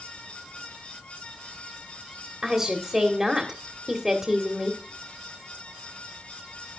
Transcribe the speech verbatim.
I should say not, he said teasingly.